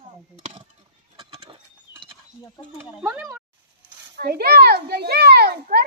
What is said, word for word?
mummy जय देव जय देव